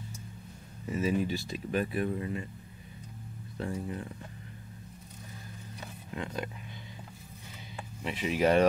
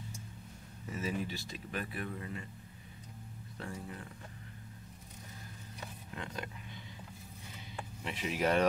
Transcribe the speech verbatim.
and then you just stick it back over in that thing. Uh, right there. Make sure you got it